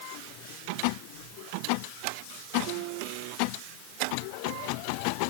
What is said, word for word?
(no speech)